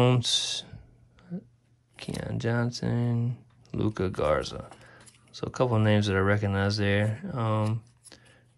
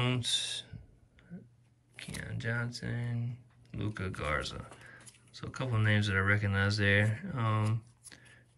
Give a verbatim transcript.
Keon Johnson, Luka Garza. So a couple names that I recognize there. Um,